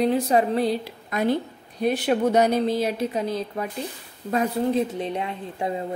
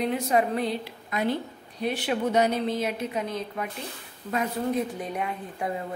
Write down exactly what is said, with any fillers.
नुसार मीठ आणि हे साबुदाणे मी या ठिकाणी एक वाटी भाजून घेतलेले आहे तव्यावर।